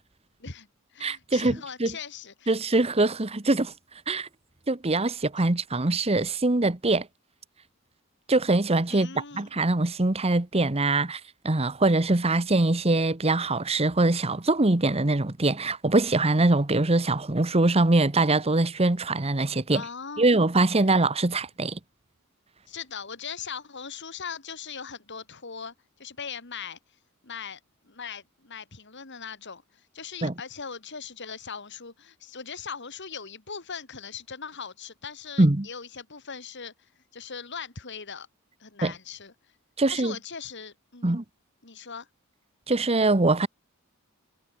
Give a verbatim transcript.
就是我吃确实，吃吃喝喝这种，就比较喜欢尝试新的店，就很喜欢去打嗯，卡那种新开的店啊，嗯、或者是发现一些比较好吃或者小众一点的那种店。我不喜欢那种，比如说小红书上面大家都在宣传的那些店，因为哦，我发现那老是踩雷。是的，我觉得小红书上就是有很多托，就是被人买买买买评论的那种，就是有，对，而且我确实觉得小红书，我觉得小红书有一部分可能是真的好吃，但是嗯，也有一些部分是就是乱推的，很对，难吃。就是但是我确实，嗯，嗯，你说，就是我发。